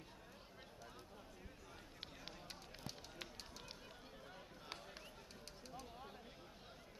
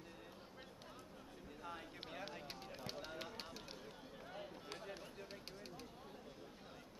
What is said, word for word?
hay que mirar, hay que mirar.